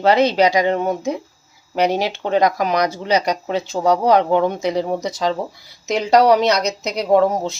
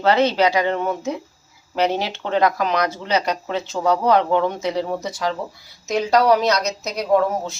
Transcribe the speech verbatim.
এবারে এই ব্যাটারের মধ্যে ম্যারিনেট করে রাখা মাছগুলো এক এক করে চোবাবো আর গরম তেলের মধ্যে ছাড়বো। তেলটাও আমি আগের থেকে গরম বসিয়ে